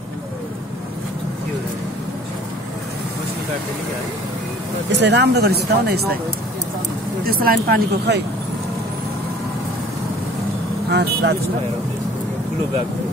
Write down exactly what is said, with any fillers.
यसलाई राम्रो गरी सुताउ न यसलाई त्यस्तो लाइन पानीको खै हात रातो ठुलो ब्याग